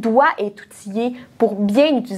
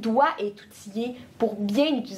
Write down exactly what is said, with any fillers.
doit être outillé pour bien utiliser